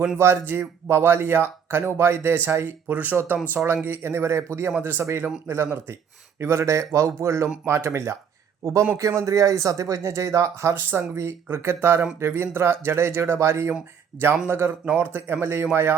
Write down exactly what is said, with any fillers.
കുൻവാർജി ബവാലിയ, കനുഭായ് ദേശായി, പുരുഷോത്തം സോളങ്കി എന്നിവരെ പുതിയ മന്ത്രിസഭയിലും നിലനിർത്തി. ഇവരുടെ വകുപ്പുകളിലും മാറ്റമില്ല. ഉപമുഖ്യമന്ത്രിയായി സത്യപ്രതിജ്ഞ ചെയ്ത ഹർഷ് സംഘ്വി ക്രിക്കറ്റ് താരം രവീന്ദ്ര ജഡേജയുടെ ഭാര്യയും ജാംനഗർ നോർത്ത് എം എൽ എയുമായ